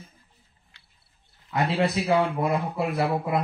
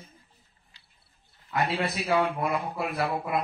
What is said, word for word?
আদিবাসী গাঁৱত বড়সকল যাব পৰা